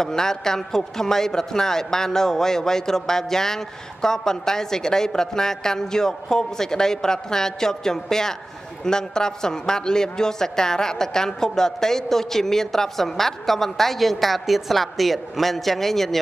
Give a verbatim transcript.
កំណើតកាន់ភពថ្មីប្រាថ្នាឲ្យបាននៅអ្វីអ្វីគ្រប់បែបយ៉ាងក៏ប៉ុន្តែសេចក្តីប្រាថ្នាកាន់យកភពសេចក្តីប្រាថ្នាជាប់ជំពាក់នឹងទ្រព្យសម្បត្តិលៀបយសសក្ការៈទៅកាន់ភពដទៃទោះជាមានទ្រព្យសម្បត្តិក៏ប៉ុន្តែយើងកើតទៀតស្លាប់ទៀតមិនអញ្ចឹងឯងញាតិញោម